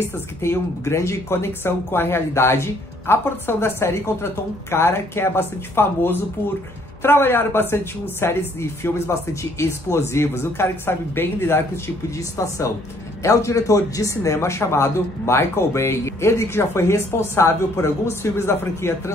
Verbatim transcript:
que tenham grande conexão com a realidade. A produção da série contratou um cara que é bastante famoso por trabalhar bastante com séries e filmes bastante explosivos, um cara que sabe bem lidar com esse tipo de situação. É o diretor de cinema chamado Michael Bay, ele que já foi responsável por alguns filmes da franquia